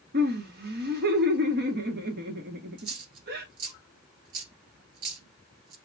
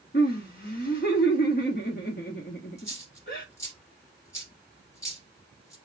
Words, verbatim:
(no speech)